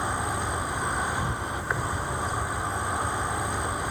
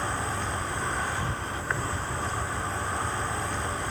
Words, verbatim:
(no speech)